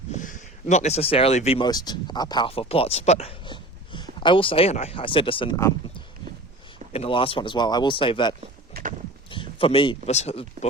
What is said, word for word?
not necessarily the most uh, powerful plots. But I will say, and I, I said this in um, in the last one as well, I will say that for me, this